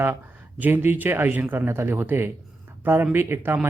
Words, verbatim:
जयंतीचे आयोजन करण्यात आले होते. प्रारंभी एकता